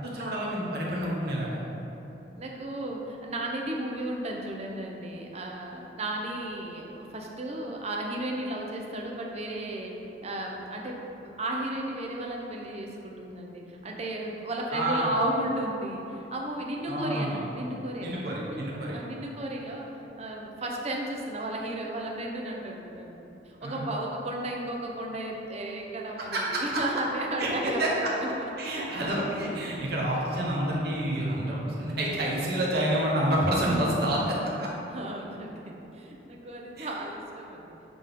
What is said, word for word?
చూడడం వల్ల మీకు పరిపూర్ణ ఉంటున్నారా? నాకు నానిది మూవీ ఉంటది చూడండండి. ఆహ్, నాని ఫస్టు ఆ హీరోయిన్‌ని లవ్ చేస్తాడు. బట్ వేరే ఆహ్, అంటే ఆ హీరోయిన్ వేరే వాళ్ళని పెళ్లి చేసుకుంటుందండి. అంటే వాళ్ళ ఫ్రెండ్ ఆ! లవ్ ఉంటుంది. ఆ మూవీ 'నిన్ను కోరి' అని 'నిన్ను కోరి' 'నిన్ను కోరి', 'నిన్ను కోరి'. ఆ 'నిన్ను కోరి'లో ఆహ్, ఫస్ట్ టైమ్ చూస్తున్నా వాళ్ళ హీరో వాళ్ళ ఫ్రెండ్‌ని అంటాడు. ఒక ప ఒక కొండ ఇంకొక కొండ ఎ ఎక్కడం అనేది. అదోకే. ఇక్కడ ఆక్సిజన్ అందరికి హండ్రెడ్ పర్సెంట్ అయితే ఐసీయూలో జాయిన్ అవ్వండి హండ్రెడ్ పర్సెంట్ వస్తదా? అవునండి. నాకు అది చాలా ఇష్టమండి.